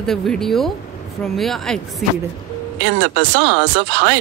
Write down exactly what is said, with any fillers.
The video from your Exceed. In the bazaars of Hyderabad.